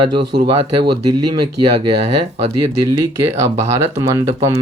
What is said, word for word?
जो शुरुआत है वो दिल्ली में किया गया है और ये दिल्ली के भारत मंडपम